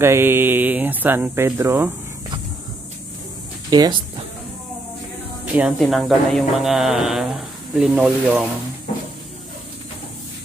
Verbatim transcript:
kay San Pedro East. Yan, tinanggal na yung mga linoleum.